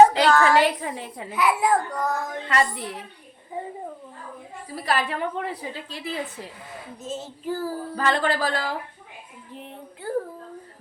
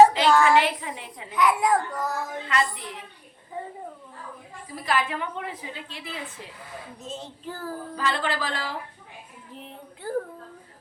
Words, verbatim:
এখানে এখানে এখানে হ্যালো গাইস হাত দিয়ে হ্যালো তুমি কার জামা পরেছো এটা কে দিয়েছে জিজু ভালো করে বলো জিজু